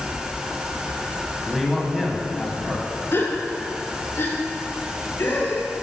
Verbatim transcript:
What do you want him?